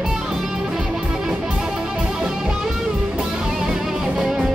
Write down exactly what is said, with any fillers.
(no speech)